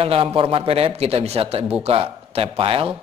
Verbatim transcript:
Dalam format P D F kita bisa buka tab file,